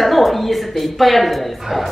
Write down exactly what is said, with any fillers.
の イーエス っていっぱいあるじゃないですか。はい